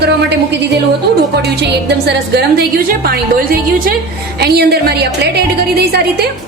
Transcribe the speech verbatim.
કરવા માટે મૂકી દીધેલું હતું. ઢોકળિયું છે એકદમ સરસ ગરમ થઈ ગયું છે, પાણી બોઇલ થઈ ગયું છે. એની અંદર મારી આ પ્લેટ એડ કરી દઈશ આ રીતે.